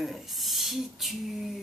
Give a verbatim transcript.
si tu